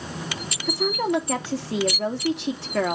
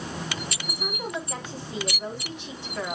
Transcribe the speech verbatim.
Cassandra looked up to see a rosy-cheeked girl